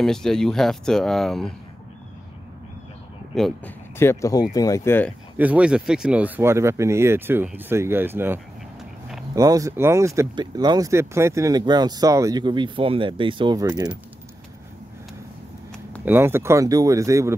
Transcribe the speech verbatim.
damage that you have to, um, you know, tear up the whole thing like that. There's ways of fixing those while they're up in the air too, just so you guys know. As long as, as long as the, as long as they're planted in the ground solid, you can reform that base over again. As long as the conduit is able to